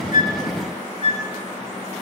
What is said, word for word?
(no speech)